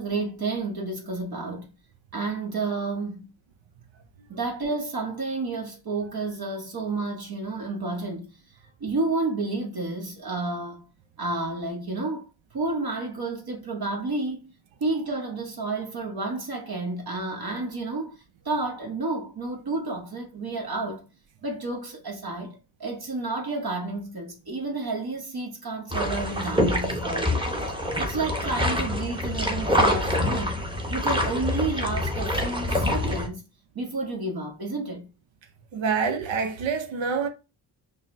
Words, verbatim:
Great thing to discuss about. And um, that is something you have spoke as uh, so much, you know, important. You won't believe this. Uh, uh, like, you know, poor marigolds, they probably peeked out of the soil for one second uh, and, you know, thought, no, no, too toxic, we are out. But jokes aside, it's not your gardening skills. Even the healthiest seeds can't survive in damaged soil. It's like trying to breathe in a room full of smoke. You can only last a few seconds before you give up, isn't it? Well, at least now